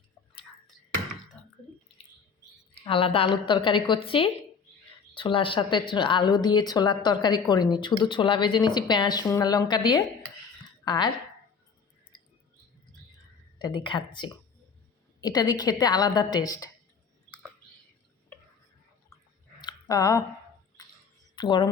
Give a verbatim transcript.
আলাদা আলুর তরকারি করছি, ছোলার সাথে আলু দিয়ে ছোলার তরকারি করিনি, শুধু ছোলা ভেজে নিয়েছি পেঁয়াজ শুকনো লঙ্কা দিয়ে, আর এটা দিয়ে খাচ্ছি। এটা দিয়ে খেতে আলাদা টেস্ট। আহ গরম